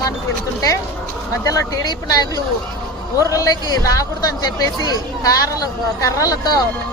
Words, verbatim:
వెళ్తుంటే మధ్యలో టీడీపీ నాయకులు ఊర్లలోకి రాకూడదని చెప్పేసి కార్రలు కర్రలతో